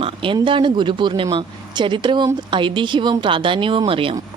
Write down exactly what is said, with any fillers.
എന്താണ് ഗുരുപൂർണിമ? ചരിത്രവും ഐതിഹ്യവും പ്രാധാന്യവും അറിയാം.